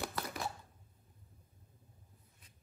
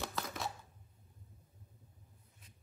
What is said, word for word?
(no speech)